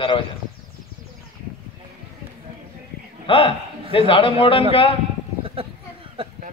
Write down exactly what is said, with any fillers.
हा ते झाड मोडन का